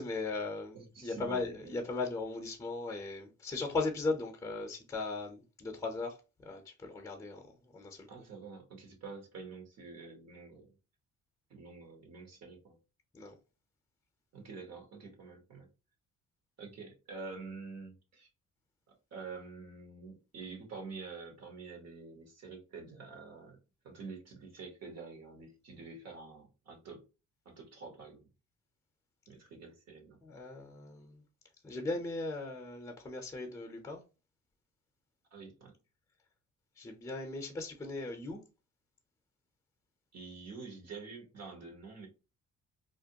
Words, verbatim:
mais euh, il y a pas mal, effectivement. il y a pas mal de rebondissements et c'est sur trois épisodes, donc euh, si tu as deux trois heures, euh, tu peux le regarder en, en un seul coup. Ah, ça va. Ok, c'est pas, c'est pas une longue, sé- une longue, une longue, une longue série, quoi. Non. Ok, d'accord. Ok, pas mal, pas mal. Ok. Euh, euh, et du coup, parmi, euh, parmi euh, les, les séries que t'as déjà, enfin, toutes les, toutes les séries que t'as déjà regardées, si tu devais faire un, un top, un top trois par exemple, tu mettrais quelle série dedans? Euh, j'ai bien aimé euh, la première série de Lupin. Ah oui, ouais. J'ai bien aimé, je sais pas si tu connais euh, You. Et You, j'ai déjà vu, enfin, de nom, mais